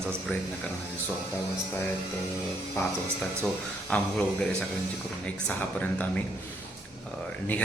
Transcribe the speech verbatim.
प्रयत्न करणार आहे. सो आता वाजता आहेत पाच वाजता. सो आंघोळ वगैरे सगळ्यांची करून एक सहापर्यंत आम्ही निघायचं.